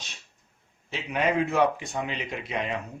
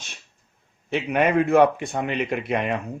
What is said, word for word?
एक नया वीडियो आपके सामने लेकर के आया हूं